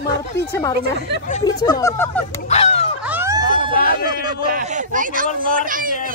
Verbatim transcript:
मारो पीछे मारो मैं पीछे मारो।